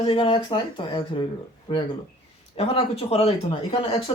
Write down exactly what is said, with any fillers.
এখানে এক্স নাই তো এক্স রয়ে গেল এখন আর কিছু করা যাইতো না এখানে এক্স